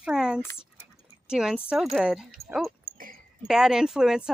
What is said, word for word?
friends. Doing so good. Oh, bad influence